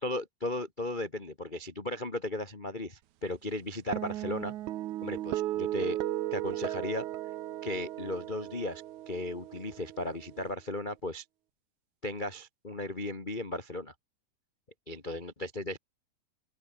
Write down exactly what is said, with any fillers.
todo, todo, todo depende, porque si tú, por ejemplo, te quedas en Madrid, pero quieres visitar Barcelona, hombre, pues yo te, te aconsejaría que los dos días que utilices para visitar Barcelona, pues tengas un Airbnb en Barcelona. Y entonces no te estés